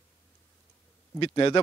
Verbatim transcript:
bitmeye de